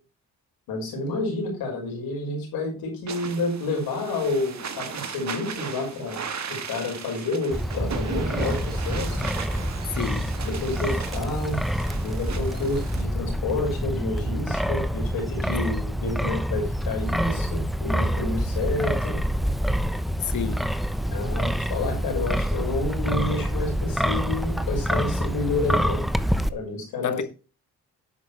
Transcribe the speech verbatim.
Mas você não imagina, cara, daí a gente vai ter que ainda levar o saco de sementes lá para o cara fazer o tratamento, lá, o processo, Sim. depois voltar, ainda tem um custo de transporte, né, de logística, a gente vai ter que ver como é que vai ficar isso, se vai ter tudo certo. Sim. Ah, vou falar, cara, eu acho que eu não mexo mais com esse com esse servidor aí não. Pra mim os Tá caras te